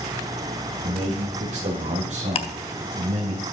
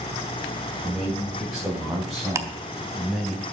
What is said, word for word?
The maiden picks the right song. Amen.